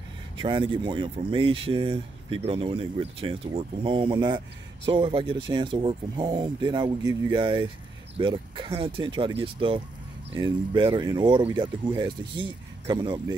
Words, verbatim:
trying to get more information. People don't know when they get the chance to work from home or not. So if I get a chance to work from home, then I will give you guys better content, try to get stuff in better in order. We got the Who Has the Heat coming up next.